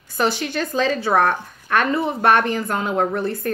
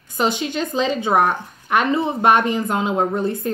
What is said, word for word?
So she just let it drop. I knew if Bobby and Zona were really serious